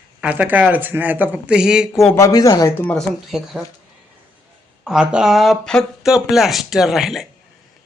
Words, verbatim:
आता काय अडचण नाही. आता फक्त ही कोबा बी झाला आहे तुम्हाला सांगतो हे घरात. आता फक्त प्लॅस्टर राहिलं आहे.